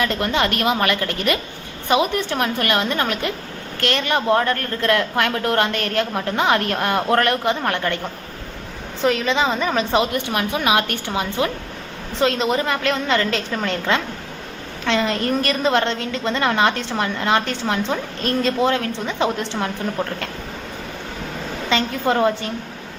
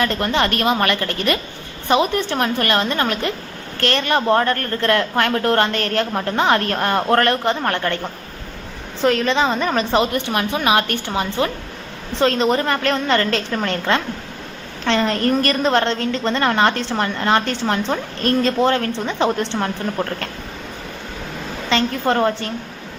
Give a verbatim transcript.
தமிழ்நாட்டுக்கு வந்து அதிகமாக மழை கிடைக்குது. சவுத் ஈஸ்ட் மான்சூனில் வந்து நம்மளுக்கு கேரளா பார்டரில் இருக்கிற கோயம்புத்தூர் அந்த ஏரியாவுக்கு மட்டும்தான் அதிகம் ஓரளவுக்காவது மழை கிடைக்கும். ஸோ இவ்வளோ தான் வந்து நம்மளுக்கு south west monsoon, north east monsoon. So இந்த ஒரு மேப்லேயே வந்து நான் ரெண்டு எக்ஸ்பிளைன் பண்ணியிருக்கிறேன். இங்கேருந்து வர்ற விண்டுக்கு வந்து நான் நார்த் ஈஸ்ட் மான் நார்த் ஈஸ்ட் மான்சூன், இங்கே போகிற விண்ட்ஸ் வந்து சவுத் வெஸ்ட் மான்சூன் போட்டிருக்கேன். தேங்க்யூ ஃபார் வாட்சிங்.